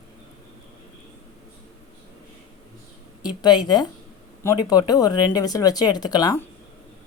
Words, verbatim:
இப்போ இதை மூடி போட்டு ஒரு ரெண்டு விசில் வச்சு எடுத்துக்கலாம்.